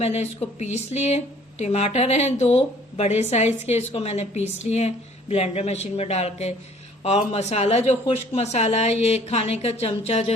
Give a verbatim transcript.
मैंने इसको पीस लिए। टमाटर हैं दो बड़े साइज के, इसको मैंने पीस लिए ब्लेंडर मशीन में डाल के। और मसाला जो खुश्क मसाला है, ये खाने का चमचा जो